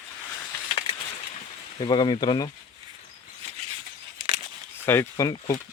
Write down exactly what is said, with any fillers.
हे बघा मित्रांनो, साईज पण खूप